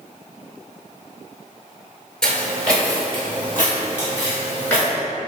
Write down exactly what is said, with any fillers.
(no speech)